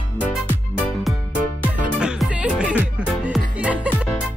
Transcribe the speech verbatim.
Sí.